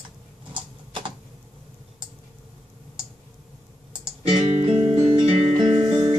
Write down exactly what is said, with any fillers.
(no speech)